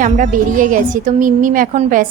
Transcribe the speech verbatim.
আমরা বেরিয়ে গেছি। তো মিমমিম এখন ব্যস্ত